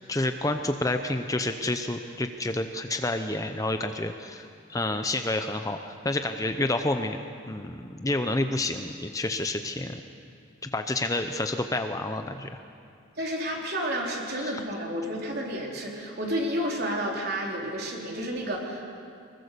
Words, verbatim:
就是关注 BLACKPINK， 就是追溯就觉得很吃他的颜，然后就感觉，嗯，性格也很好，但是感觉越到后面，嗯，业务能力不行，也确实是挺，就把之前的粉丝都败完了，感觉。但是她漂亮是真的漂亮，我觉得她的脸是，我最近又刷到她有一个视频，就是那个